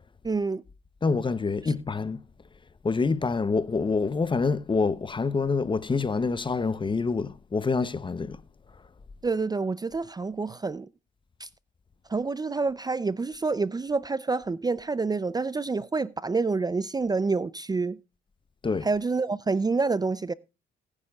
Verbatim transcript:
嗯，但我感觉一般，我觉得一般，我我我我反正我我韩国那个我挺喜欢那个《杀人回忆录》的，我非常喜欢这个。对对对，我觉得韩国很，韩国就是他们拍，也不是说也不是说拍出来很变态的那种，但是就是你会把那种人性的扭曲，还对，有就是那种很阴暗的东西给。